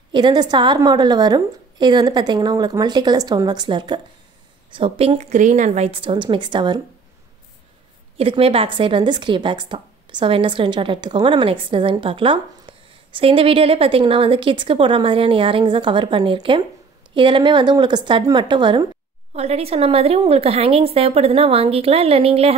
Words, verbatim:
இது வந்து ஸ்டார் மாடலில் வரும். இது வந்து பார்த்திங்கன்னா உங்களுக்கு மல்டி கலர் ஸ்டோன் ஒர்க்ஸில் இருக்குது. So pink, green and white stones மிக்ஸ்டாக வரும். இதுக்குமே பேக் சைடு வந்து ஸ்க்ரீ பேக்ஸ் தான். ஸோ வேணா ஸ்க்ரீன்ஷாட் எடுத்துக்கோங்க. நம்ம நெக்ஸ்ட் டிசைன் பார்க்கலாம். ஸோ இந்த வீடியோலேயே பார்த்திங்கன்னா வந்து கிட்ஸ்க்கு போடுற மாதிரியான இயரிங்ஸ் தான் கவர் பண்ணியிருக்கேன். இதெல்லாமே வந்து உங்களுக்கு ஸ்டட் மட்டும் வரும். ஆல்ரெடி சொன்ன மாதிரி உங்களுக்கு ஹேங்கிங்ஸ் தேவைப்படுதுன்னா வாங்கிக்கலாம், இல்லை நீங்களே